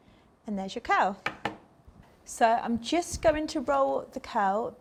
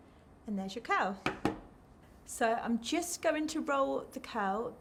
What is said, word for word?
And there's your curl. So I'm just going to roll the curl